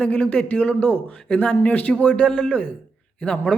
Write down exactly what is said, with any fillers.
എന്തെങ്കിലും തെറ്റുകളുണ്ടോ എന്ന് അന്വേഷിച്ച് പോയിട്ടല്ലല്ലോ ഇത് ഇത് നമ്മുടെ